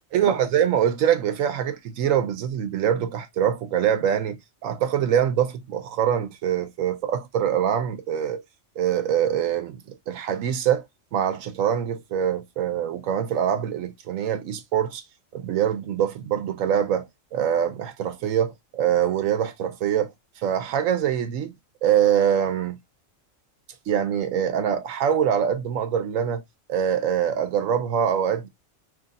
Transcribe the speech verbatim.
ايوه، ما زي ما قلت لك بقى فيها حاجات كتيره، وبالذات البلياردو كاحتراف وكلعبه يعني. اعتقد اللي هي انضافت مؤخرا في في في اكتر الالعاب آه، آه، آه، آه، الحديثه مع الشطرنج في في وكمان في الالعاب الالكترونيه الاي سبورتس. البلياردو انضافت برضو كلعبه آه، احترافيه آه، ورياضه احترافيه، فحاجه زي دي. يعني آه، انا احاول على قد ما اقدر ان انا آه، آه، اجربها او